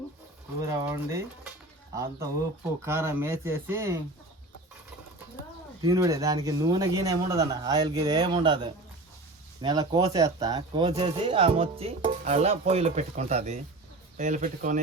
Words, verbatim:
కూర వండి అంత ఉప్పు కారం వేసేసి తినుడే. దానికి నూనె గీనె ఏముండదు అన్న, ఆయిల్ గీనె ఏముండదు. నెల కోసేస్తా, కోసేసి ఆ మొచ్చి అలా పొయ్యిలో పెట్టుకుంటుంది. పొయ్యిలో పెట్టుకొని